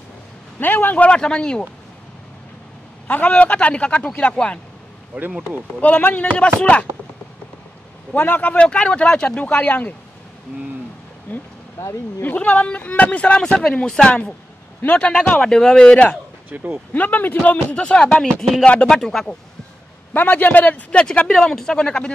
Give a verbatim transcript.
Naye wange waliwo atamanyiwo. Akabeewo katandika katuukira kwani. Oli mutuufu. Obamanyi ne gye basula. Wano akabeewo kaliwo tebayo kyadduuka lyange. Mm. Hmm? Babi nnyo. Nkutuma bamisala Museveni musanvu. N'otandagawo wadde babeera. Kituufu. N'oba mitinga mitinga tosobola ba mitinga wadde batuukako. Bamajembere dakika bbiri bamutusako ne kabiri